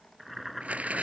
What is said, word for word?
(no speech)